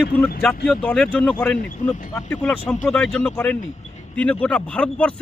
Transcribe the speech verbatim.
কোনো জাতীয় দলের জন্য করেননি, কোনো পার্টিকুলার সম্প্রদায়ের জন্য করেননি, তিনি গোটা ভারতবর্ষে